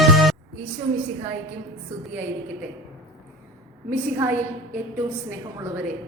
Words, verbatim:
ഈശോ മിശിഹായിക്കും സ്തുതിയായിരിക്കട്ടെ. മിശിഹായിൽ ഏറ്റവും സ്നേഹമുള്ളവരെ,